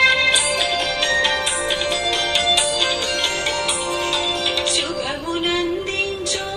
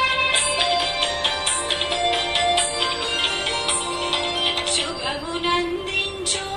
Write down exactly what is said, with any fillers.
(no speech)